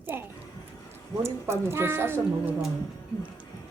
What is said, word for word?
네. 모닝밥 이렇게 싸서 먹어봐.